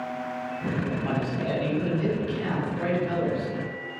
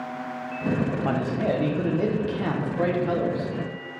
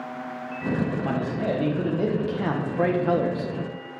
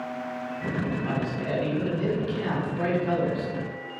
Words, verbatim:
On his head, he put a knitted cap of bright colors.